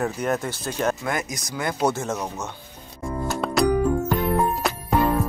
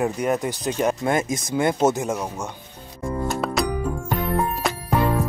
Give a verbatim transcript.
कर दिया है, तो इससे क्या मैं इसमें पौधे लगाऊंगा।